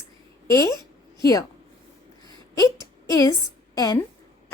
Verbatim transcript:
A here. It is an